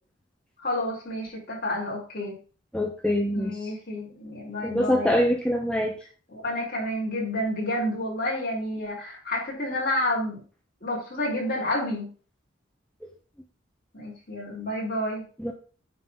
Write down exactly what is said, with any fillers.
خلاص ماشي اتفقنا اوكي. اوكي ماشي. ماشي. باي اتبسطت باي. قوي بالكلام معاكي. وانا كمان جدا بجد والله يعني حسيت ان انا مبسوطة جدا قوي. ماشي يلا باي باي.